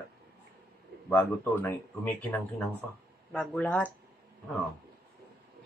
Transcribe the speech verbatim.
Bago to, kumikinang-kinang pa. Bago lahat. Oo.